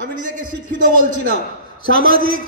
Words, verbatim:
আমি নিজেকে শিক্ষিত বলছি না, সামাজিক